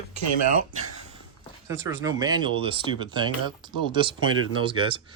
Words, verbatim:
came out. Since there was no manual of this stupid thing, that's a little disappointed in those guys.